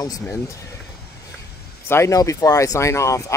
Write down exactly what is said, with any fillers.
announcement. Side note before I sign off.